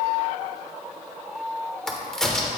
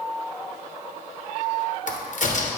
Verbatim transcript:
(no speech)